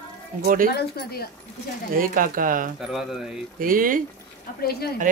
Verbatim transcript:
ఇంకోటి ఏ కాక తర్వాత